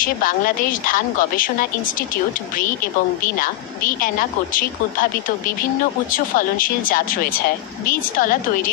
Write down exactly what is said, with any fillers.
সে বাংলাদেশ ধান গবেষণা ইনস্টিটিউট ব্রি এবং বিনা বিএনএ কর্তৃক উদ্ভাবিত বিভিন্ন উচ্চ ফলনশীল জাত রয়েছে। বীজতলা তৈরি